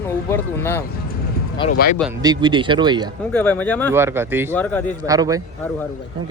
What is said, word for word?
ઉપર તું નામ મારો ભાઈબંધ દિગ્વિજય સરવૈયા. શું કે ભાઈ મજામાં? દ્વારકાધીશ. દ્વારકાધીશ ભાઈ. સારું ભાઈ. સારું સારું ભાઈ.